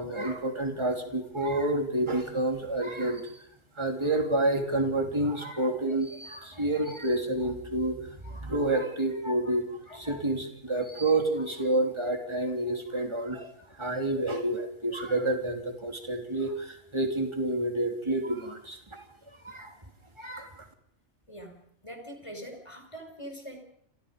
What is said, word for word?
important tasks before they become urgent, uh, thereby converting potential pressure into proactive positives. The approach ensures that time is spent on high-value activities rather than the constantly reaching to immediately demands. Yeah, that the pressure often feels like